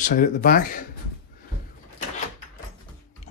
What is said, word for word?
Side at the back.